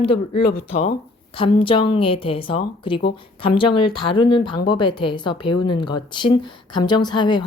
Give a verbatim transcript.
사람들로부터 감정에 대해서 그리고 감정을 다루는 방법에 대해서 배우는 것인 감정사회